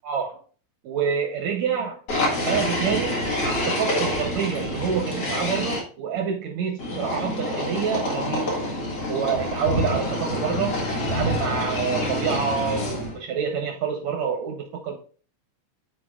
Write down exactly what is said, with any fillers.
اه ورجع بلده تاني في فتره اضافيه اللي هو كان معاه بره، وقابل كميه صراعات داخليه رهيبه. هو اتعود على ثقافه بره، اتعامل مع طبيعه بشريه تانيه خالص بره، وعقول بتفكر